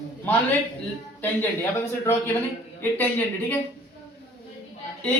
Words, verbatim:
मान लो टेंजेंट है, यहाँ पे वैसे ड्रॉ किया मैंने, ये टेंजेंट है, ठीक है।